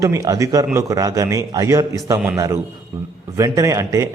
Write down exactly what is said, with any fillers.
కూటమి అధికారంలోకి రాగానే ఐఆర్ ఇస్తామన్నారు. వెంటనే అంటే